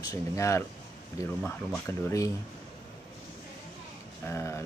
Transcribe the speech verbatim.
sering dengar di rumah-rumah kenduri uh,